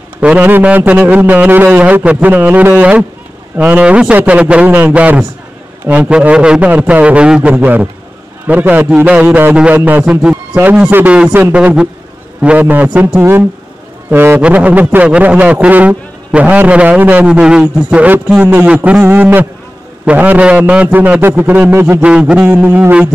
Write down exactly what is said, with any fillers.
وأنا ما أنتني علم أنا لا يهاي كرتنا أنا لا يهاي أنا وسط الجرينا جارس أنك أو ما أرتاح أو يجرجاره مركا دي لا إله إلا الله سنتي سامي سيد يسن بقول وما سنتين غرح الوقت غرح لا كل وحارب عنا من تسعود كين يكرهين وحارب ما أنتنا دك كلام ماشي جاي كرهين